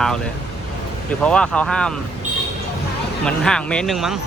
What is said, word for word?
ยาวเลยหรือเพราะว่าเขาห้ามเหมือนห่างเมตรหนึ่งมั้ง